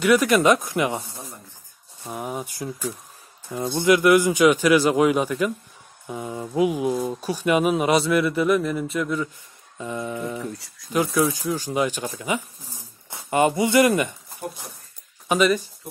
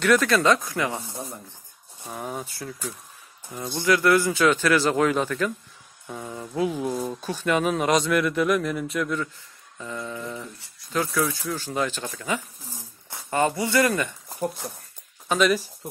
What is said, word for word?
Кирет экен да кухняга? Залдан кирет. А, түшүнүктүү. Бул жерде өзүнчө терезе коюлат экен. Бул кухнянын размери деле менимче бир төрткө үчкө ушундай чыгат экен, а? А бул жер эмне? Топко. Кандай дейсиз?